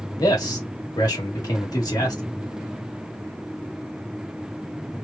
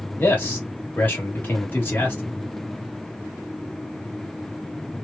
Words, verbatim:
Yes, Gresham became enthusiastic.